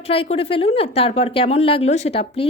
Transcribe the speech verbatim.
try করে ফেলুন আর তারপর কেমন লাগলো সেটা প্লিজ